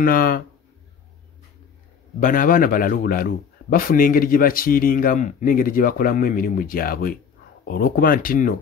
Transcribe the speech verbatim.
na bana abaana balalu bulalu bafuna engeri gye bakiringamu n'engeri gye bakolamu emirimu gyabwe olw'okuba nti nno